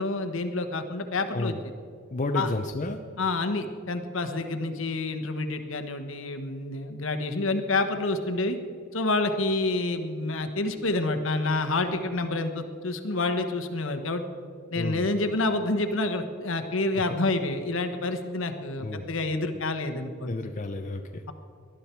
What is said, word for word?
దేంట్లో కాకుండా పేపర్‌లో అవును. వచ్చేది. బోర్డ్ ఆ! ఎగ్జామ్స్‌నా? ఆ! అన్నీ టెన్త్ క్లాస్ దగ్గర నుంచి ఇంటర్మీడియేట్ గానివ్వండి, హ్మ్, గ్రాడ్యుయేషన్ ఇవన్నీ పేపర్‌లో వస్తుండేవి. సో, వాళ్ళకి మ తెలిసిపోయేదనమాట. నా నా హాల్ టికెట్ నంబర్ ఎంతో చూసుకొని వాళ్ళే చూసుకునేవారు. కాబట్టి నేను హ్మ్. నిజం చెప్పినా, అబద్ధం చెప్పినా అక్కడ ఆహ్, క్లియర్‌గా అర్థమైపోయేవి. ఇలాంటి పరిస్థితి నాకు హ్మ్. పెద్దగా ఎదురు కాలేదనుకోండి. ఎదురు కాలేదు. ఓకే.